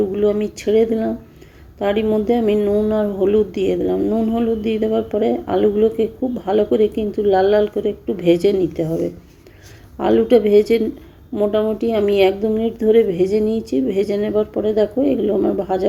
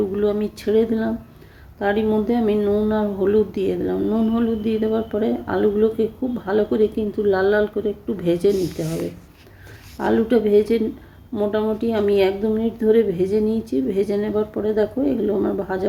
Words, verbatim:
ওগুলো আমি ছেড়ে দিলাম। তারই মধ্যে আমি নুন আর হলুদ দিয়ে দিলাম। নুন হলুদ দিয়ে দেওয়ার পরে আলুগুলোকে খুব ভালো করে কিন্তু লাল লাল করে একটু ভেজে নিতে হবে। আলুটা ভেজে মোটামুটি আমি এক দু মিনিট ধরে ভেজে নিয়েছি। ভেজে নেবার পরে দেখো এগুলো আমার ভাজা